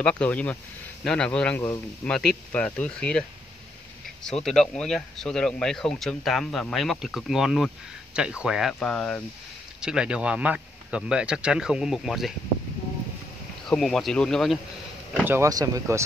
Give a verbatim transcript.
Bắc rồi, nhưng mà nó là vô lăng của Matic và túi khí đây. Số tự động thôi nhá, số tự động máy không chấm tám và máy móc thì cực ngon luôn, chạy khỏe và chiếc này điều hòa mát, gầm bệ chắc chắn không có mục mọt gì, không mục mọt gì luôn các bác nhé. Cho các bác xem cái cửa